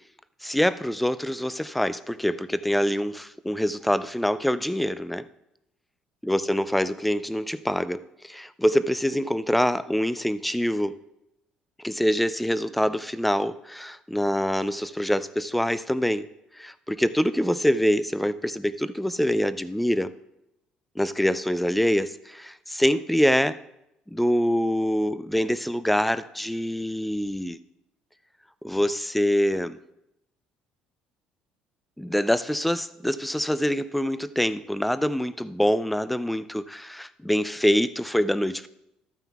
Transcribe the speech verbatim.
Se é para os outros, você faz. Por quê? Porque tem ali um f um resultado final que é o dinheiro, né. E você não faz, o cliente não te paga. Você precisa encontrar um incentivo que seja esse resultado final na nos seus projetos pessoais também. Porque tudo que você vê você vai perceber que tudo que você vê e admira nas criações alheias, sempre é do vem desse lugar de você da das pessoas das pessoas fazerem por muito tempo, nada muito bom, nada muito bem feito foi da noite